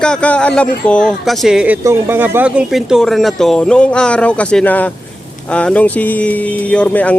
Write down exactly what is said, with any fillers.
Kakaalam ko kasi itong mga bagong pintura na to, noong araw kasi na uh, nung si Yorme ang